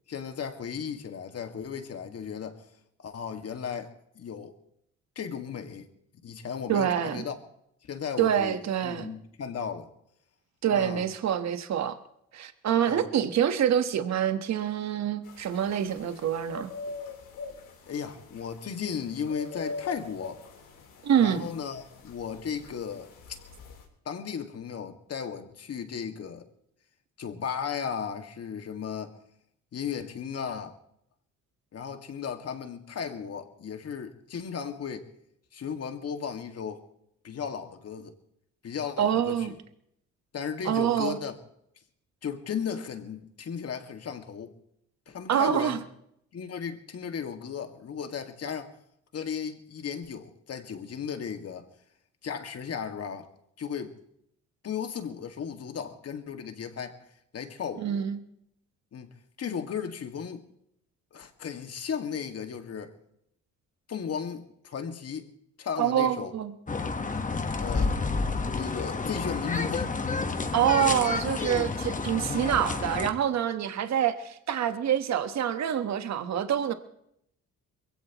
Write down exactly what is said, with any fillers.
现在再回忆起来，再回味起来，就觉得哦，原来有这种美，以前我没有察觉对到，现在我对对嗯看到了。对，没啊，错没错。嗯、那是。你平时都喜欢听什么类型的歌呢？哎呀，我最近因为在泰国，然后嗯呢，我这个当地的朋友带我去这个酒吧呀，是什么音乐厅啊，然后听到他们泰国也是经常会循环播放一首比较老的歌子，比较老的歌哦曲，但是这首歌哦呢，就真的很听起来很上头。他们泰国哦人听着这听着这首歌，如果再加上喝了一点酒，在酒精的这个加持下，是吧，就会不由自主的手舞足蹈，跟着这个节拍来跳舞。嗯嗯，这首歌的曲风很像那个，就是凤凰传奇唱的那首哦呃那个《最炫民族风》。哦，就是挺挺洗脑的。然后呢，你还在大街小巷任何场合都能。